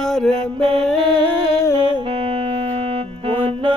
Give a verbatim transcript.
में वो